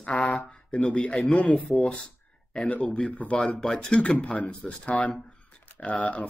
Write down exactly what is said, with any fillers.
R, then there'll be a normal force, and it will be provided by two components this time. Uh, and of